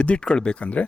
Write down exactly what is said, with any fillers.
ಎದ್ದಿಟ್ಕೊಳ್ಬೇಕಂದ್ರೆ